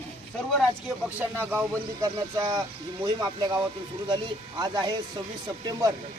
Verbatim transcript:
सर्व राजकीय पक्षांना गावबंदी करण्याचा ही मोहीम आपल्या गावातून सुरू झाली। आज आहे सव्वीस सप्टेंबर।